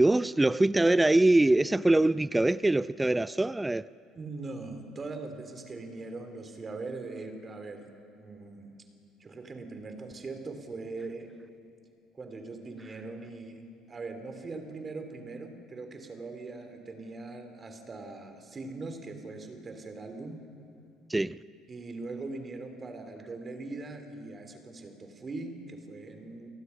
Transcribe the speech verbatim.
¿Vos lo fuiste a ver ahí? ¿Esa fue la única vez que lo fuiste a ver a Soda? No, todas las veces que vinieron los fui a ver. Eh, a ver, mm, yo creo que mi primer concierto fue cuando ellos vinieron y, a ver, no fui al primero primero, creo que solo había, tenían hasta Signos, que fue su tercer álbum, Sí. y luego vinieron para el Doble Vida y a ese concierto fui, que fue en